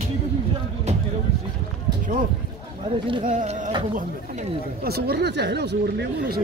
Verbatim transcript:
شوف هذا شنو ابو محمد صورنا حتى هنا وصور اليمين